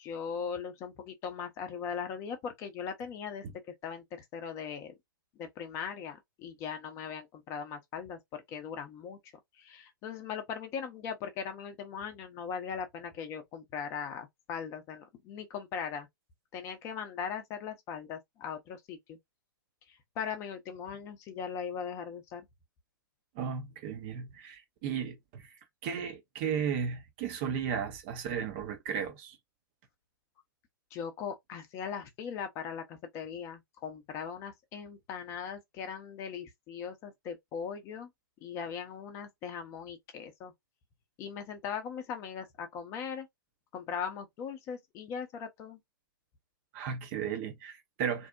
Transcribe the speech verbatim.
yo lo usé un poquito más arriba de la rodilla porque yo la tenía desde que estaba en tercero de, de primaria y ya no me habían comprado más faldas porque duran mucho. Entonces me lo permitieron ya porque era mi último año, no valía la pena que yo comprara faldas de nuevo, ni comprara. Tenía que mandar a hacer las faldas a otro sitio para mi último año, si ya la iba a dejar de usar. Ah, ok, mira. ¿Y qué, qué, qué solías hacer en los recreos? Yo co- hacía la fila para la cafetería, compraba unas empanadas que eran deliciosas de pollo y habían unas de jamón y queso. Y me sentaba con mis amigas a comer, comprábamos dulces y ya eso era todo. Ah, qué deli. Pero